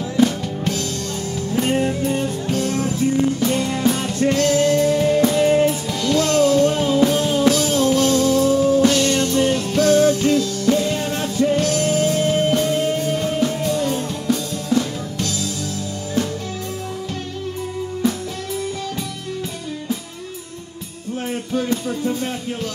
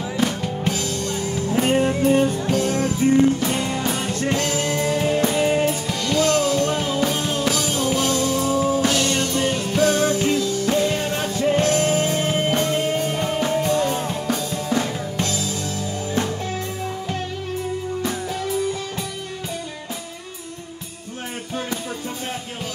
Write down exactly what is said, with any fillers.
In this world you cannot change. Whoa, whoa, whoa, whoa, whoa. In this world you cannot change. Play it pretty for Temecula.